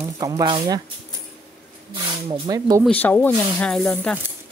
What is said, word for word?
cộng vào nha. Một mét bốn mươi sáu nhân hai lên coi.